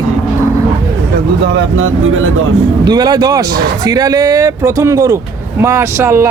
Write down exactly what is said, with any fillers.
দুধ হবে আপনার দুই বেলায় দশ দুই বেলায় দশ সিরিয়ালে প্রথম গরু মাশাআল্লাহ।